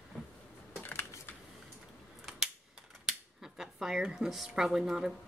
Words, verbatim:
I've got fire. This is probably not a